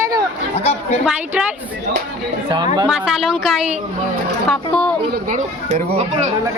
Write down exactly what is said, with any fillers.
White rice, masala వంకాయ, పప్పు, పెరుగు.